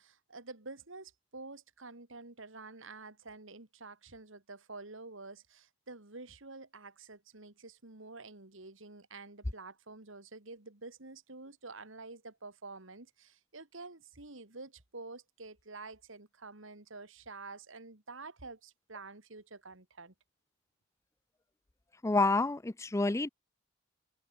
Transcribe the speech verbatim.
Uh, the business post content, run ads, and interactions with the followers. The visual access makes it more engaging, and the platforms also give the business tools to analyze the performance. You can see which posts get likes and comments or shares, and that helps plan future content. Wow, it's really